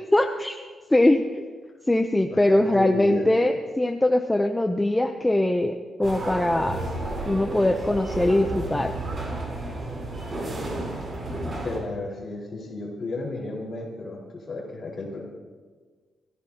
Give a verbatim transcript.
Sí, sí, sí, pero realmente siento que fueron los días que como para uno poder conocer y disfrutar. Claro, sí, sí, si yo pudiera me iría un mes, pero tú sabes que es aquel plan.